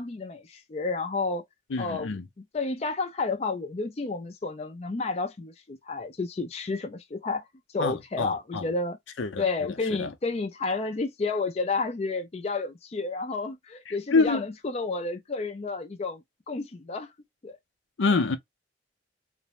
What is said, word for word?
地的美食，然后呃，嗯嗯对于家乡菜的话，我们就尽我们所能，能买到什么食材就去吃什么食材就 嗯 OK 了。我觉嗯嗯，得，是的，对，是的，我跟是的，你跟你谈了这些，我觉得还是比较有趣，然后也是比较能触动我的个人的一种共情的。对，嗯嗯。